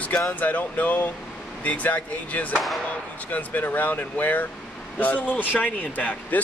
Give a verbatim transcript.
Guns, I don't know the exact ages and how long each gun's been around and where. This uh, is a little shiny in back. This